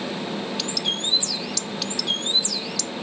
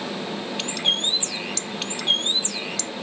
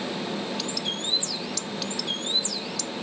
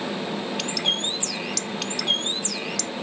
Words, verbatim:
(no speech)